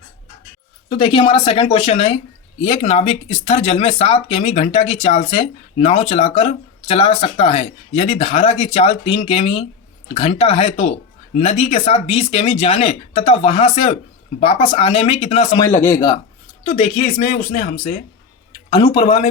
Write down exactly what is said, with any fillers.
तो देखिए हमारा सेकंड क्वेश्चन है, एक नाविक स्थिर जल में सात किमी घंटा की चाल से नाव चलाकर चला सकता है। यदि धारा की चाल तीन किमी घंटा है तो नदी के साथ बीस किमी जाने तथा वहां से वापस आने में कितना समय लगेगा। तो देखिए इसमें उसने हमसे अनुप्रवाह में